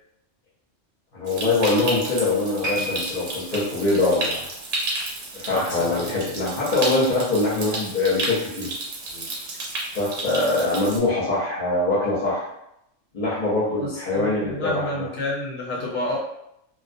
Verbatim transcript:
我们我弄这个我们在本时候跟古代的，啥好难看，哪怕我们在后南我们不去，بس مذبوحة صح واكلة صح اللحمة برضه حيواني لحمة كان هتبقى